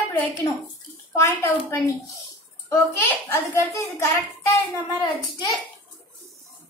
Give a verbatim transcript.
இப்படி வைக்கணும் point out பண்ணி. ஓகே, அதுக்கடுத்து இது கரெக்டா இந்த மாதிரி வச்சுட்டு